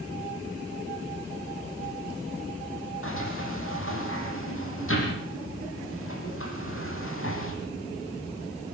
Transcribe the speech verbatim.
(no speech)